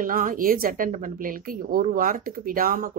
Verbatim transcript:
எல்லாம் age attend பண்ண பிள்ளைகளுக்கு ஒரு வாரத்துக்கு விடாமல்